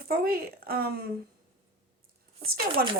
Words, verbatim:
before we, um, let's get one